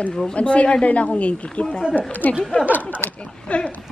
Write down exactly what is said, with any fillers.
Room. At C R dahil na akong ngayon kikita.